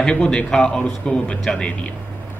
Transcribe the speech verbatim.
को देखा और उसको वो बच्चा दे दिया।